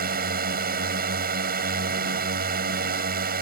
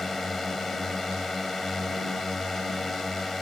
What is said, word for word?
(no speech)